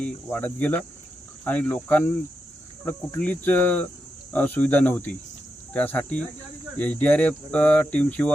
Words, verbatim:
वाढत गेलं आणि लोकांकडे कुठलीच सुविधा नव्हती. त्यासाठी एच डी आर एफ टीमशिवाय